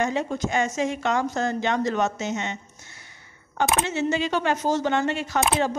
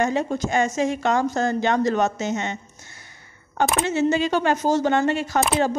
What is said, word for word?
पहले कुछ ऐसे ही काम अंजाम दिलवाते हैं। अपनी ज़िंदगी को महफूज बनाने की खातिर